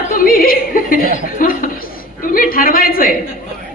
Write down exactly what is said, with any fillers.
तुम्ही तुम्ही ठरवायचंय